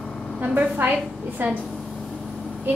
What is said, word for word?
Number five is an